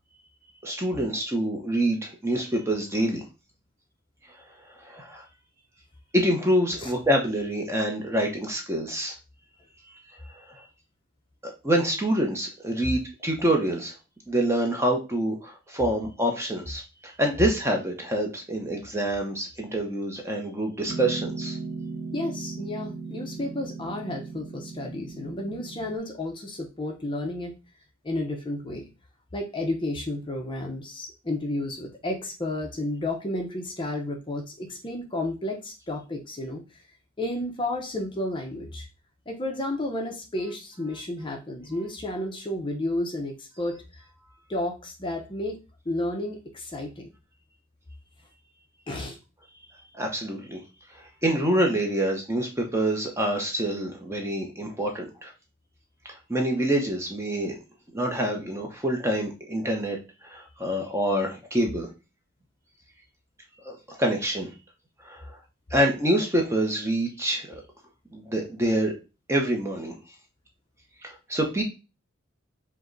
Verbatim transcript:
students to read newspapers daily. It improves vocabulary and writing skills. When students read tutorials, they learn how to form options. And this habit helps in exams, interviews, and group discussions. Yes, yeah, newspapers are helpful for studies, you know, but news channels also support learning it in a different way, like educational programs, interviews with experts, and documentary style reports explain complex topics, you know, in far simpler language. Like, for example, when a space mission happens, news channels show videos and expert talks that make learning exciting. Absolutely. In rural areas, newspapers are still very important. Many villages may not have, you know, full-time internet uh, or cable connection, and newspapers reach uh, the, there every morning. So people